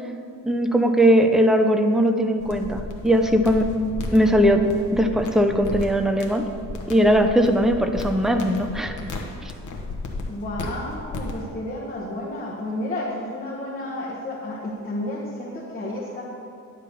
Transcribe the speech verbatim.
mm, como que el algoritmo lo tiene en cuenta. Y así pues me salió después todo el contenido en alemán. Y era gracioso también porque son memes, ¿no? Guau, pues qué idea más buena. Pues mira, eso es una buena. Eso- ah, y también siento que ahí está